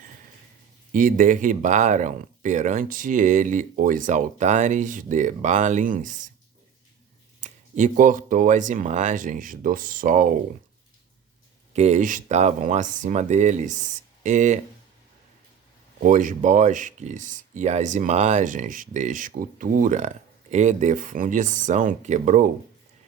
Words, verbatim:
E derribaram perante ele os altares de Baalins, e cortou as imagens do sol que estavam acima deles, e os bosques e as imagens de escultura e de fundição quebrou,